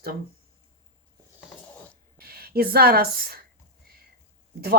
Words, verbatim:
І зараз два